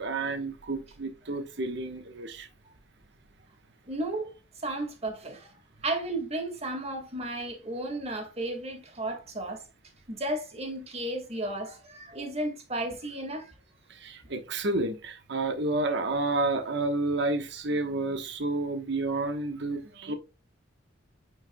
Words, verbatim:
and cook without feeling rushed. No, sounds perfect. I will bring some of my own uh, favorite hot sauce just in case yours isn't spicy enough. Excellent. Uh, you are uh, a lifesaver. So beyond the